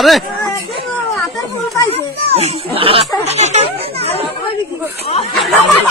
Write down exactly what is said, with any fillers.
আরে হাতের ফুল পাইছে